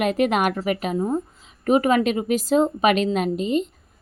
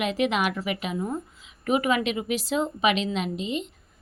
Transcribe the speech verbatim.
అయితే ఇది ఆర్డర్ పెట్టాను. టూ ట్వంటీ రూపీస్ పడిందండి.